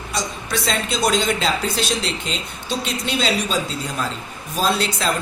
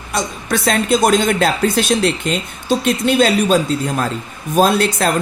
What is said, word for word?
percent के according अगर depreciation देखें तो कितनी वैल्यू बनती थी हमारी वन लेख सेवन